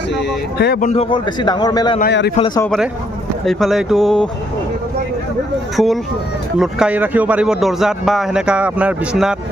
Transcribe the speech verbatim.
সেই বন্ধুসকল বেছি ডাঙৰ মেলা নাই আৰু ইফালে চাব পাৰে এইফালে এইটো ফুল লটকাই ৰাখিব পাৰিব দৰ্জাত বা সেনেকা আপোনাৰ বিছনাত